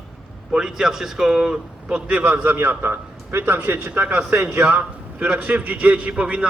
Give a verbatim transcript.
Policja wszystko pod dywan zamiata. Pytam się, czy taka sędzia, która krzywdzi dzieci, powinna